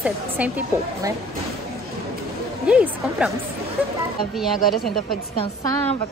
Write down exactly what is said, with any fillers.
cento e pouco, né? E é isso, compramos. A Vinha agora sentou pra descansar,